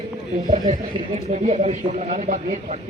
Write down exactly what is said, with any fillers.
international cricket में भी अगर इसको लगाने बाद ये